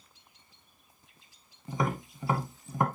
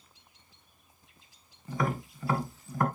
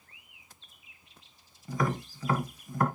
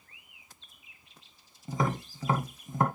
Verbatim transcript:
(no speech)